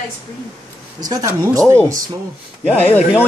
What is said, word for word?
Ice cream. It's got that mousse oh. thing small. Yeah, yeah, like you know.